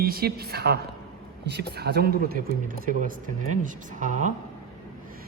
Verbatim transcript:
이십사, 이십사 정도로 돼 보입니다. 제가 봤을 때는 이십사.